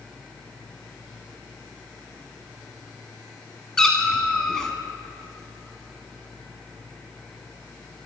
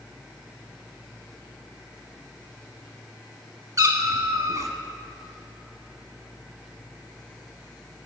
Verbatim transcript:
(no speech)